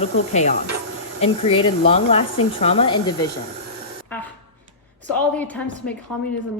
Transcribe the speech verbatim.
political chaos and created long-lasting trauma and division. Ah, so all the attempts to make communism